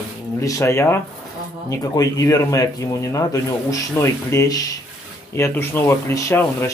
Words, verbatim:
лишая, ага. никакой ивермек ему не надо, у него ушной клещ, и от ушного клеща он